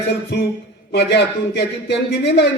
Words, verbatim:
चूक माझ्या हातून त्याची त्यांनी दिलेला आहे